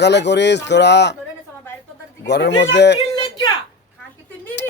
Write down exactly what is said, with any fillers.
সকালে করিস তোরা ঘরের মধ্যে